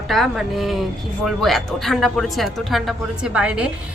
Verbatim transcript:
মানে কি বলবো, এত ঠান্ডা পড়েছে এত ঠান্ডা পড়েছে বাইরে।